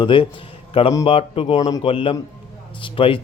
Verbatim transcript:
Kadambattukonam Kollam straight